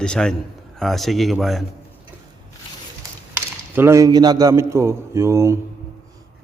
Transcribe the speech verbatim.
design. Ah, sige kabayan. Ito lang yung ginagamit ko, yung